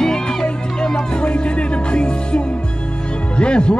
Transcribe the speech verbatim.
And I pray that it'll be soon. Yes,